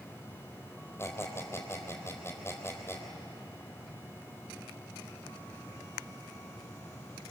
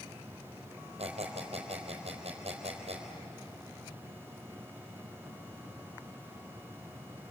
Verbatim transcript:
(no speech)